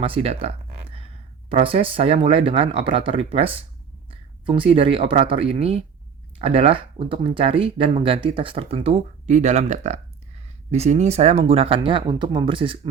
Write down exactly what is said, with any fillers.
masih data. Proses saya mulai dengan operator replace. Fungsi dari operator ini adalah untuk mencari dan mengganti teks tertentu di dalam data. Di sini saya menggunakannya untuk membersih,